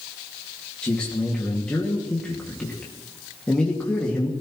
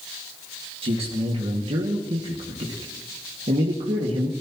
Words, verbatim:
Jake's commander enduring hatred for Dick, and made it clear to him